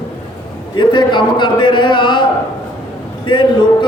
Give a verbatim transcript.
ਇੱਥੇ ਕੰਮ ਕਰਦੇ ਰਹੇ ਆ ਤੇ ਲੋਕਾਂ